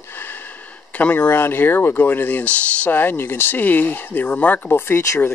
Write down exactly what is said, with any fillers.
Coming around here, we'll go into the inside, and you can see the remarkable feature of the